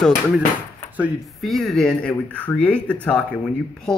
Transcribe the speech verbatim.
So let me just, so you'd feed it in, it would create the tuck, and when you pull